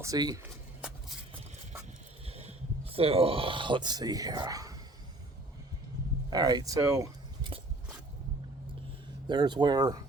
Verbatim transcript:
See, so let's see here. All right, so there's where